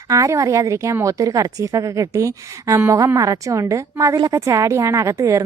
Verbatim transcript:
ആരും അറിയാതിരിക്കാൻ മുഖത്തൊരു കർച്ചീഫൊക്കെ കെട്ടി മുഖം മറച്ചുകൊണ്ട് മതിലൊക്കെ ചാടിയാണ് അകത്ത് കയറുന്നത്.